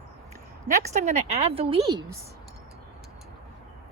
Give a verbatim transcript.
Next, I'm going to add the leaves.